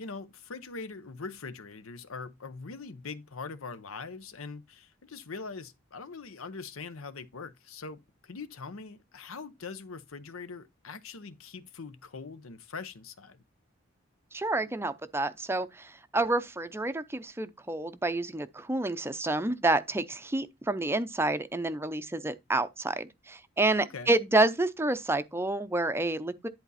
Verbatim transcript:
You know, refrigerator refrigerators are a really big part of our lives, and I just realized I don't really understand how they work. So, could you tell me how does a refrigerator actually keep food cold and fresh inside? Sure, I can help with that. So, a refrigerator keeps food cold by using a cooling system that takes heat from the inside and then releases it outside. And Okay. it does this through a cycle where a liquid